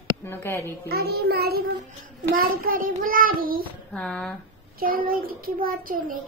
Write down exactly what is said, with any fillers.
मैं कह रही थी अरे मारी मारी परी बुला रही। हाँ चलो इनकी बात सुने।